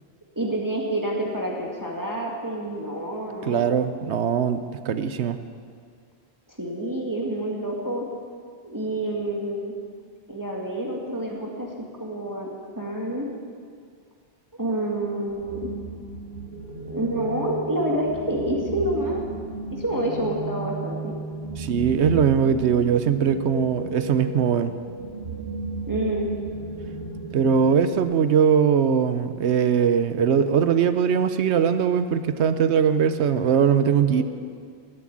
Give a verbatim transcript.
Y te tienes que ir antes para trasladarte. No, no. Claro, no, es carísimo. Sí, es muy loco. Y, mm, y a ver, otro deporte así como bacán. Mm, no, la verdad es que ese nomás. Ese me hubiese gustado bastante. Sí, es lo mismo que te digo yo, siempre como eso mismo. eh. Mm, Pero eso, pues yo, eh, el o- otro día podríamos seguir hablando, pues, porque estaba antes de la conversa, ahora me tengo que ir.